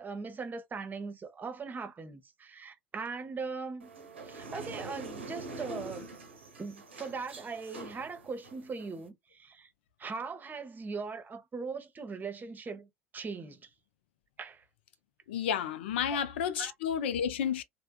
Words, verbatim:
uh, misunderstandings often happens. And um, okay, uh, just uh, for that, I had a question for you. How has your approach to relationship changed? Yeah, my approach to relationship